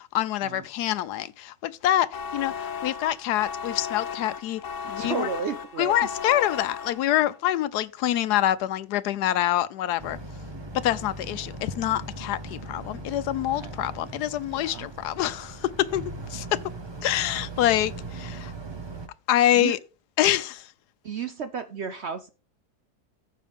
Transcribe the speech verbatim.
on whatever paneling, which that, you know, we've got cats, we've smelled cat pee. You totally. were, we weren't scared of that. Like, we were fine with, like, cleaning that up and, like, ripping that out and whatever. But that's not the issue. It's not a cat pee problem. It is a mold problem. It is a moisture problem. So, like, I... You, you said that your house